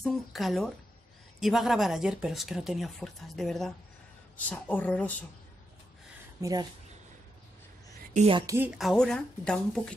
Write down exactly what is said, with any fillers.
un calor. Iba a grabar ayer, pero es que no tenía fuerzas, de verdad. O sea, horroroso. Mirad. Y aquí ahora da un poquito